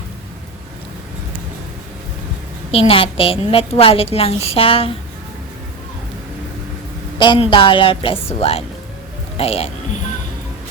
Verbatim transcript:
Tingnan natin. Met wallet lang siya. ten dollars plus one. Ayan.